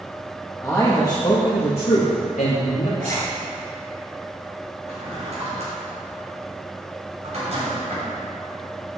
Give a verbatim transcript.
I have spoken the truth and no...